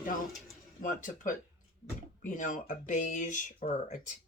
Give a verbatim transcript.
don't want to put, you know, a beige or a t